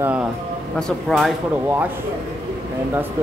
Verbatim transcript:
Uh, that's a price for the watch, and that's the